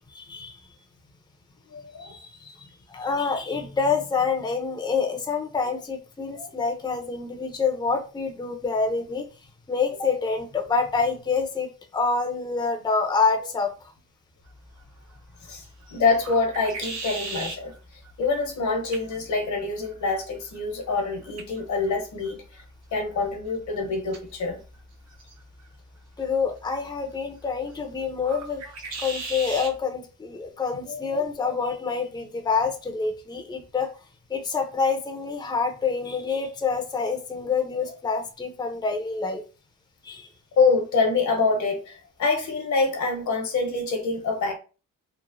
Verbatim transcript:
Uh, it does, and in, eh, sometimes it feels like as individual what we do barely makes it end. But I guess it all uh, do- adds up. That's what I keep telling myself. Even a small changes like reducing plastics use or eating a less meat can contribute to the bigger picture. True, I have been trying to be more cons- uh, cons- conscious about my waste lately. It uh, it's surprisingly hard to emulate uh, si- single-use plastic from daily life. Oh, tell me about it. I feel like I'm constantly checking a pack.